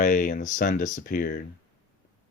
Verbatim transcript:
away and the sun disappeared.